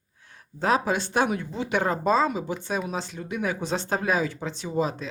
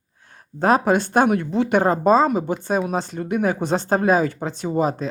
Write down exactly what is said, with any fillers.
да, перестануть бути рабами, бо це у нас людина, яку заставляють працювати,